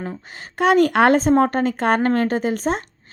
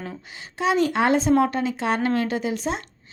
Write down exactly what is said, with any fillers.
కానీ ఆలస్యం అవటానికి కారణం ఏంటో తెలుసా?